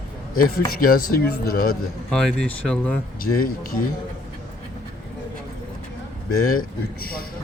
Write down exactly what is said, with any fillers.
F üç gelse yüz lira hadi. Haydi inşallah. C iki B üç